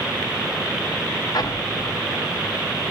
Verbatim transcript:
(no speech)